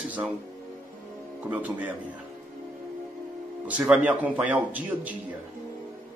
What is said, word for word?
decisão como eu tomei a minha. Você vai me acompanhar o dia a dia.